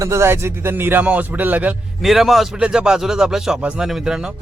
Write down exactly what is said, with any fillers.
जायचं तिथं निरामा हॉस्पिटल लागेल. निरामा हॉस्पिटलच्या बाजूलाच आपला शॉप असणार आहे मित्रांनो.